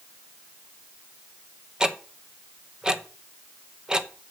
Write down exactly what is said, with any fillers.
(no speech)